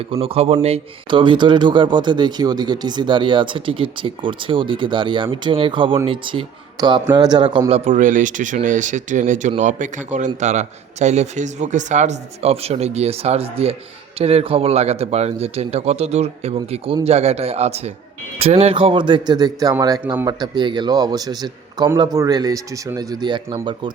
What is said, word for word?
কোনো খবর নেই। তো ভিতরে ঢোকার পথে দেখি ওদিকে টিসি দাঁড়িয়ে আছে, টিকিট চেক করছে, ওদিকে দাঁড়িয়ে আমি ট্রেনের খবর নিচ্ছি। তো আপনারা যারা কমলাপুর রেল স্টেশনে এসে ট্রেনের জন্য অপেক্ষা করেন তারা চাইলে ফেসবুকে সার্চ অপশনে গিয়ে সার্চ দিয়ে ট্রেনের খবর লাগাতে পারেন যে ট্রেনটা কত দূর এবং কি কোন জায়গাটায় আছে। ট্রেনের খবর দেখতে দেখতে আমার এক নাম্বারটা পেয়ে গেল। অবশেষে কমলাপুর রেল স্টেশনে যদি এক নাম্বার